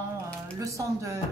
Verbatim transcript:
Le centre de